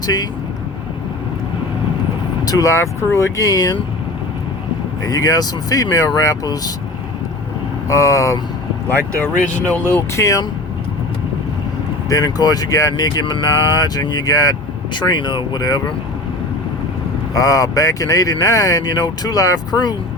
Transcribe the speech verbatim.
T, Two Live Crew again, and you got some female rappers um, like the original Lil' Kim. Then of course you got Nicki Minaj and you got Trina or whatever. Uh, back in eighty-nine, you know, Two Live Crew